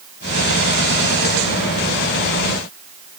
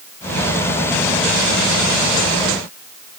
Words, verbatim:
(no speech)